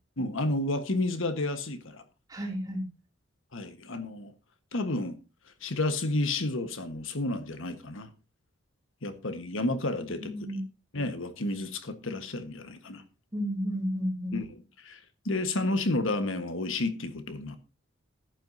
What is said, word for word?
うん、あの、湧き水が出やすいから。はいはい。はい。あの、多分、白杉酒造さんもそうなんじゃないかな。やっぱり山から出てくる、うん、ね、湧き水使ってらっしゃるんじゃないかな。うんうんうんうん。で、佐野市のラーメンは美味しいっていうことな、